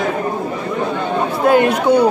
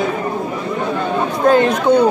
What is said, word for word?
Stay in school.